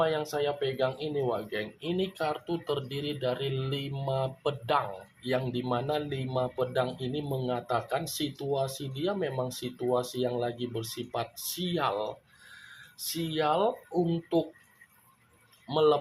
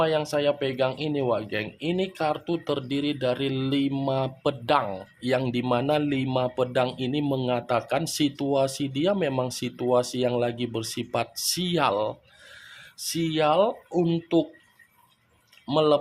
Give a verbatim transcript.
Yang saya pegang ini wah geng, ini kartu terdiri dari lima pedang, yang dimana lima pedang ini mengatakan situasi dia memang situasi yang lagi bersifat sial sial untuk melepas